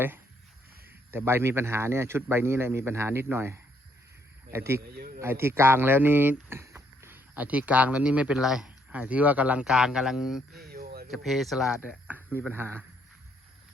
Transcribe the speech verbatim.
แต่ใบมีปัญหาเนี่ยชุดใบนี้เลยมีปัญหานิดหน่อยไอ้ที่ไอ้ที่กลางแล้วนี่ไอ้ที่กลางแล้วนี่ไม่เป็นไรไอ้ที่ว่ากำลังกลางกำลังจะเพสลาดเนี่ยมีปัญหา